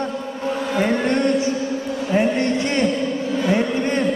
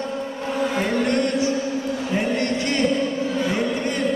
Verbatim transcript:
elli üç, elli iki, elli bir.